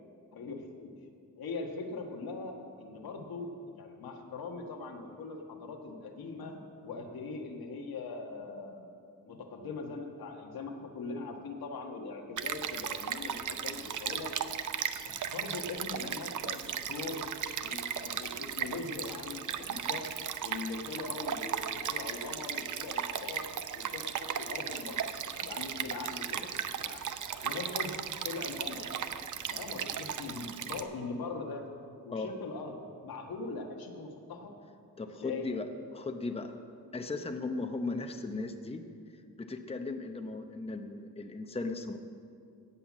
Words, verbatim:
ايوه شريف، هي الفكره كلها ان برضو يعني مع احترامي طبعا لكل الحضارات القديمه وقد ايه ان هي متقدمه زي ما انت زي ما احنا كلنا عارفين طبعا، والاعجازات العلميه اللي تم بسببها، برضو احنا مالناش دور في التكنولوجيا اللي عملت الحديثه واللي طلعوا وطلعوا القمر وطلعوا الفضاء واكتشفوا الارض والبحر. يعني بالعقل كده، واحد طلع القمر، القمر شكل الفضاء من اللي بره ده اه. وشاف الارض، معقوله هيشوفها مسطحه؟ طب خد دي ازاي؟ بقى، خد دي بقى. اساسا هم هم نفس الناس دي بتتكلم ان مو... ان ال... الانسان لسه